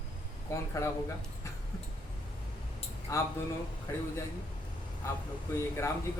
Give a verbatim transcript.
कौन खड़ा होगा? आप दोनों खड़े हो जाइए। आप लोग को एक राम जी